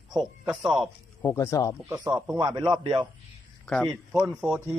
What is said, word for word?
หกกระสอบหกกระสอบหกกระสอบเพิ่งหว่านไปรอบเดียวฉีดพ่นโฟที